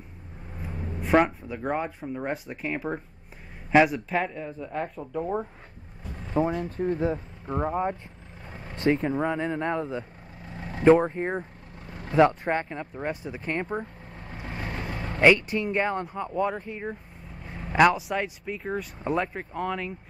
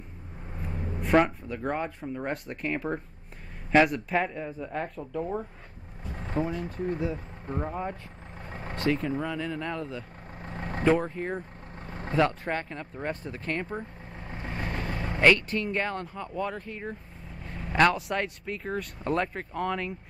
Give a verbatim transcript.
front for the garage from the rest of the camper. Has a pat has an actual door going into the garage, so you can run in and out of the door here without tracking up the rest of the camper. eighteen gallon hot water heater, outside speakers, electric awning,